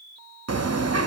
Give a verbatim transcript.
(no speech)